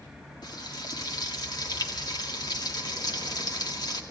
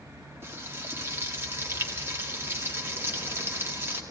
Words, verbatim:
(no speech)